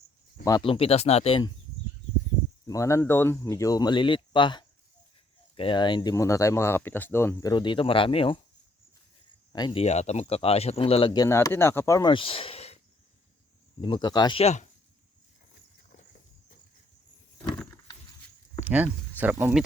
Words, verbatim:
Pangatlong pitas natin. Yung mga nandun, medyo malilit pa. Kaya hindi muna tayo makakapitas doon. Pero dito marami oh. Ay, hindi yata magkakasya itong lalagyan natin ah, ka-farmers. Hindi magkakasya. Yan, sarap mamit.